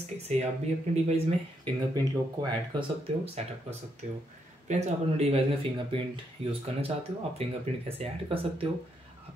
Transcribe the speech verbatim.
कैसे आप भी अपने डिवाइस में फिंगरप्रिंट लॉक को ऐड कर सकते हो, सेटअप कर सकते हो। फ्रेंड्स, आप अपने डिवाइस में फिंगरप्रिंट यूज़ करना चाहते हो, आप फिंगरप्रिंट कैसे ऐड कर सकते हो,